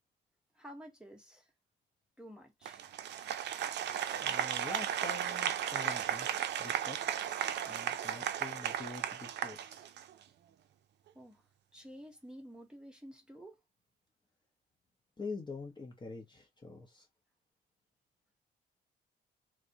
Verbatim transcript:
How much is too much? Uh, last time someone asked some steps and tried to motivate the chase. Oh, Chase need motivations too? Please don't encourage chores.